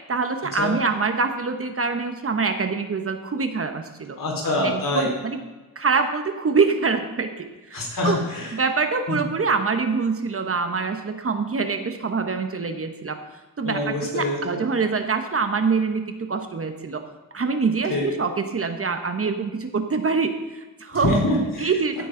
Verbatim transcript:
তাহলে হচ্ছে আচ্ছা। আমি আমার গাফিলতির কারণে হচ্ছে আমার একাডেমিক রেজাল্ট খুবই খারাপ আসছিল। আচ্ছা, মানে তাই? কোন মানে খারাপ বলতে খুবই খারাপ আরকি। তো ব্যাপারটা পুরোপুরি আমারই ভুল ছিল বা আমার আসলে খামখেয়ালি একটা স্বভাবে আমি চলে গিয়েছিলাম। তো হ্যাঁ, ব্যাপারটা বুঝতে হচ্ছে আ পেরেছি। যখন রেজাল্টটা আসলো আমার মেনে নিতে একটু কষ্ট হয়েছিল। আমি নিজেই আসলে ঠিক। শকে ছিলাম যে আ আমি এরকম কিছু করতে পারি। তো এই যে